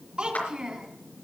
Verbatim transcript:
Actor.